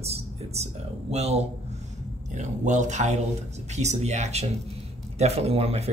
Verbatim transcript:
It's, it's uh, well, you know, well titled. It's a piece of the action. Definitely one of my favorite.